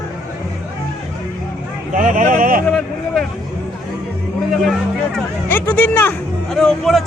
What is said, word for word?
একটু দিন না। আরে ওপরে